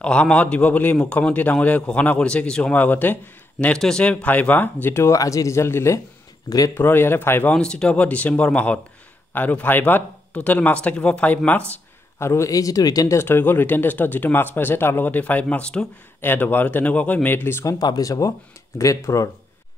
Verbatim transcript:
অহা মাহত দিব বুলি মুখ্যমন্ত্ৰী ডাঙৰীয়াই ঘোষণা কৰিছে কিছু সময় আগতে নেক্সট হৈছে ভাইভা যেটো আজি ৰিজাল্ট দিলে গ্ৰেড ফ'ৰ ইয়াৰে ভাইভা অনুষ্ঠিত হ'ব ডিসেম্বৰ মাহত আৰু ভাইভাত টোটাল মাৰ্কস থাকিব ফাইভ মাৰ্কস আৰু এই যেটো ৰিটেন টেষ্ট হৈ গল ৰিটেন টেষ্টত যেটো মাৰ্কস পাইছে তাৰ লগতে ফাইভ মাৰ্কস টো এড হ'ব আৰু তেনেকুৱাকৈ মেৰিট লিষ্টখন পাবলিশ হ'ব গ্ৰেড ফ'ৰ